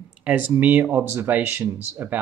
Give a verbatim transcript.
as mere observations about